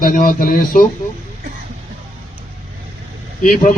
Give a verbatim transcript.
ధన్యవాదాలు తెలియజేస్తూ ఈ